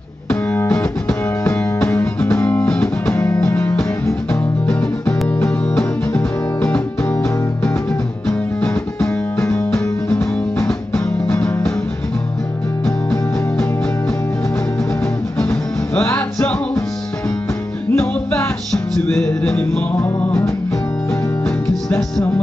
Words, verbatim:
I don't know if I should do it anymore, 'cause last time